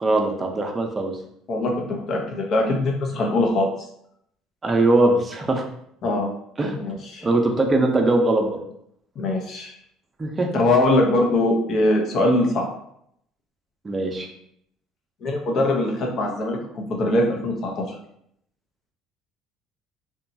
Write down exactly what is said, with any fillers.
غلط، عبد الرحمن فوزي. والله كنت متأكد، اللي أكيد دي النسخة الأولى خالص. ايوه بالظبط. اه ماشي. انا كنت متاكد ان انت هتجاوب غلط برضه. ماشي. طب هقول لك برضو إيه، سؤال صعب. ماشي. مين المدرب اللي خد مع الزمالك الكونفدرالية في ألفين وتسعتاشر؟